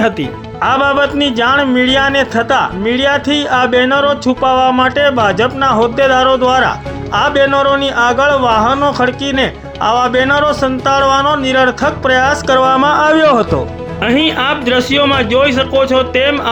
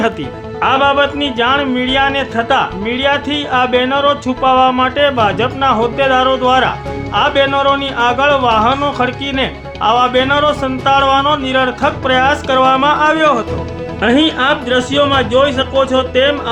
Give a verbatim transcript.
હતી। આ બાબતની જાણ મીડિયાને થતાં મીડિયાથી આ બેનરો છુપાવવા માટે ભાજપના હોદ્દેદારો દ્વારા આ બેનરોની આગળ વાહનો ખડકીને આવા બેનરો સંતાડવાનો નિરર્થક પ્રયાસ કરવામાં આવ્યો હતો। અહીં આપ દ્રશ્યોમાં જોઈ શકો છો તેમ